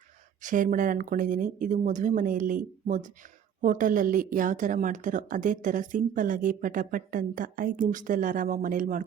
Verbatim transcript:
Share ಮಾಡೋಣ ಅಂದ್ಕೊಂಡಿದ್ದೀನಿ. ಇದು ಮದುವೆ ಮನೆಯಲ್ಲಿ ಮೊದ್ ಹೋಟೆಲಲ್ಲಿ ಯಾವ ಥರ ಮಾಡ್ತಾರೋ ಅದೇ ಥರ ಸಿಂಪಲ್ಲಾಗಿ ಪಟ ಪಟ್ ಅಂತ ಐದು ನಿಮಿಷದಲ್ಲಿ ಆರಾಮಾಗಿ ಮನೇಲಿ ಮಾಡ್ಕೊ